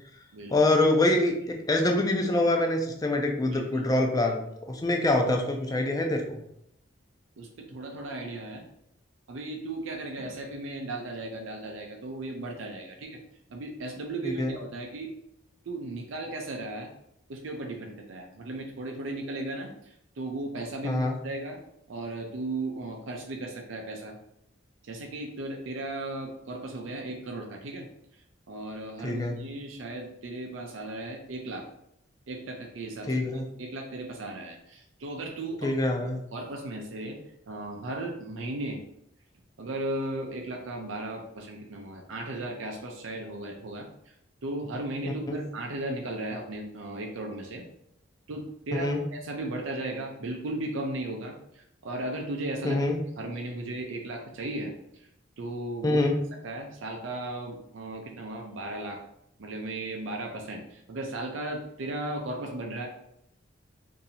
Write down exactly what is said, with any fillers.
और वही एसडब्ल्यूपी भी सुना हुआ है मैंने, सिस्टमैटिक विड्रॉल प्लान। उसमें क्या होता है, उसका कुछ आइडिया है तेरे को? उस पे थोड़ा थोड़ा आइडिया है। अभी तू क्या करेगा, एसआईपी में डालता जाएगा डालता जाएगा तो ये बढ़ता जाएगा, ठीक है। अभी एसडब्ल्यूपी ठीक में है। क्या होता है कि तू निकाल कैसे रहा है उसके ऊपर डिपेंड करता है। मतलब मैं थोड़े थोड़े निकलेगा ना, तो वो पैसा भी हाँ बढ़ता हाँ। जाएगा और तू अ, खर्च भी कर सकता है पैसा। जैसे कि तो तेरा कॉर्पस हो गया एक करोड़ का, ठीक है। और हर ठीक है। महीने शायद तेरे पास आ रहा है एक लाख, एक टका के हिसाब से ठीक है। एक लाख तेरे पास आ रहा है। तो अगर तू ठीक है। अपने हाँ। कॉर्पस में से अ, हर महीने अगर एक लाख का बारह परसेंट कितना हुआ है, आठ हजार के आसपास शायद होगा होगा। तो हर महीने तो अगर हम्म। आठ हजार निकल रहा है अपने अ, एक करोड़ में से, तो तेरा हम्म। पैसा भी बढ़ता जाएगा, बिल्कुल भी कम नहीं होगा। और अगर तुझे ऐसा लगे कि हम्म। हर महीने मुझे एक लाख चाहिए, तो वो भी हो हम्म। सकता है। साल का अ, कितना हुआ, बारह लाख, मतलब में बारह परसेंट। अगर साल का तेरा कॉर्पस बन रहा है